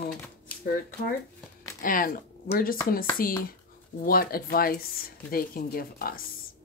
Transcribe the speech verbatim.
Spirit card, and we're just going to see what advice they can give us.